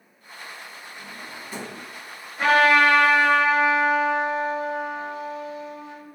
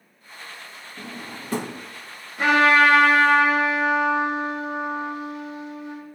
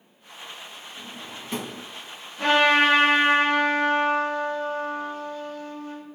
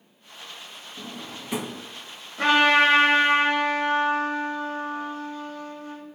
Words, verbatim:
(no speech)